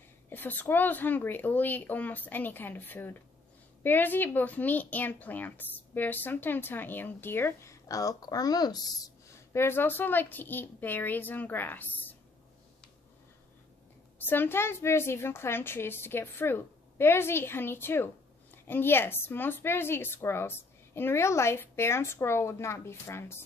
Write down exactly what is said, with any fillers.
If a squirrel is hungry, it will eat almost any kind of food. Bears eat both meat and plants. Bears sometimes hunt young deer, elk, or moose. Bears also like to eat berries and grass. Sometimes bears even climb trees to get fruit. Bears eat honey too. And yes, most bears eat squirrels. In real life, bear and squirrel would not be friends.